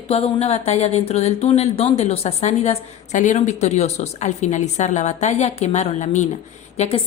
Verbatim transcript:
efectuado una batalla dentro del túnel donde los sasánidas salieron victoriosos. Al finalizar la batalla quemaron la mina, ya que